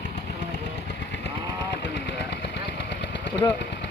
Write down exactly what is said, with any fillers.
udah